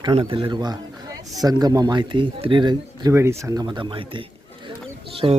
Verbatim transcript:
ಪಟ್ಟಣದಲ್ಲಿರುವ ಸಂಗಮ ಮಾಹಿತಿ ತ್ರಿವೇಣಿ ಸಂಗಮದ ಮಾಹಿತಿ. ಸೊ